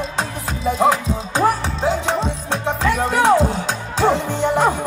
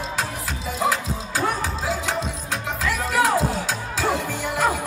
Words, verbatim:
(no speech)